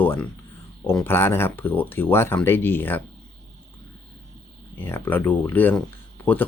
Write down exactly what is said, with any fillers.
ส่วนองค์พระนะครับถือถือว่าทำได้ดีครับนี่ครับเราดูเรื่องพุทธ